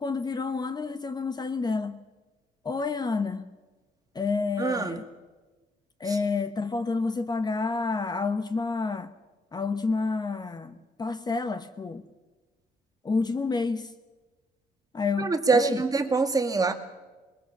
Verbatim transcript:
Quando virou um ano, eu recebo uma mensagem dela. Oi, Ana. É, Ah, é, tá faltando você pagar a última, a última parcela, tipo, o último mês. Aí ah, eu, mas você acha que não tem oi? pão sem ir lá?